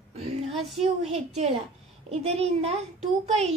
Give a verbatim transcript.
ಹಸಿವು ಹೆಚ್ಚಳ, ಇದರಿಂದ ತೂಕ